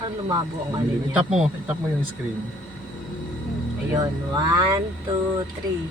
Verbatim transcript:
Ano lumabo ang ano niya? Itap mo, itap mo yung screen. Ayun, one, two, three.